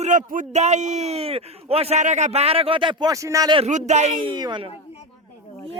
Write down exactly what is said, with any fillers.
पुद्दाई ओसारेका बाह्र गते पसिनाले रुद्दाई भन